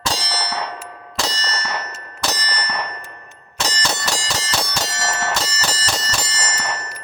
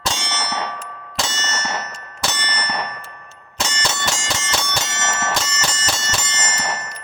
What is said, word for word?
(no speech)